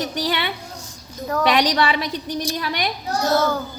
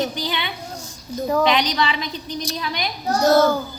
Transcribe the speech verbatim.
कितनी है? दो। पहली बार में कितनी मिली हमें? दो।